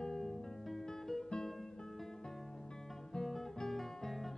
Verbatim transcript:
(no speech)